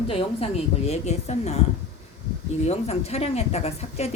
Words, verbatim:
먼저 영상에 이걸 얘기했었나? 이거 영상 촬영했다가 삭제돼.